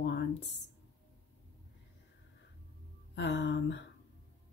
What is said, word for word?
Wands. Um,